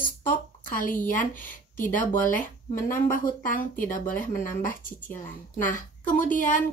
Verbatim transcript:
stop, kalian tidak boleh menambah hutang, tidak boleh menambah cicilan. Nah, kemudian